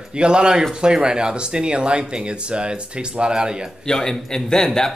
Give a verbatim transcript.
You got a lot on your plate right now. The standing in line thing, it's uh, it takes a lot out of you. Yo, and, and then that